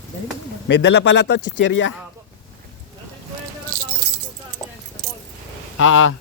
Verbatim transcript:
May dala pala to, chichirya. Ah, ah.